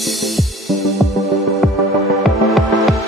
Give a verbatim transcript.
(no speech)